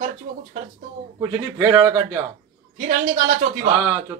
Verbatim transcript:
खर्च में कुछ खर्च तो कुछ नहीं, फेर हड़ काट दिया, फिर हल निकाला चौथी बार। हाँ